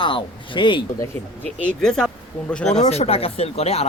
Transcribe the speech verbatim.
সেই দেখেন যে এই ড্রেস পনেরোশো টাকা সেল করে আর